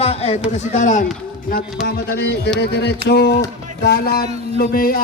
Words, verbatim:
Ito na si Dalan, nagmamadali, dire-diretso, Dalan, Lumea.